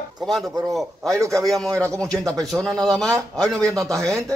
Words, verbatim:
Comando, pero ahí lo que habíamos era como ochenta personas nada más. Ahí no había tanta gente.